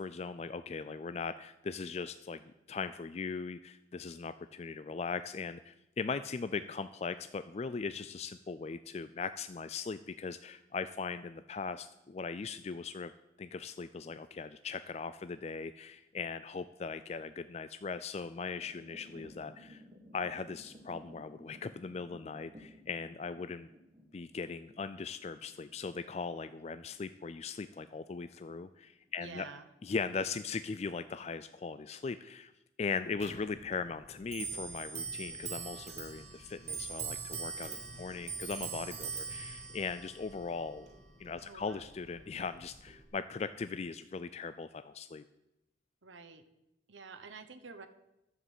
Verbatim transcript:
zone, like, okay, like we're not, this is just like time for you. This is an opportunity to relax. And it might seem a bit complex, but really it's just a simple way to maximize sleep, because I find in the past, what I used to do was sort of think of sleep as like, okay, I just check it off for the day and hope that I get a good night's rest. So my issue initially is that I had this problem where I would wake up in the middle of the night and I wouldn't be getting undisturbed sleep. So they call like R E M sleep, where you sleep like all the way through. And that, Yeah. yeah, that seems to give you like the highest quality sleep. And it was really paramount to me for my routine, because I'm also very into fitness. So I like to work out in the morning because I'm a bodybuilder. And just overall, you know, as a Oh, college wow. student, yeah, I'm just, my productivity is really terrible if I don't sleep. Right. Yeah. And I think you're right.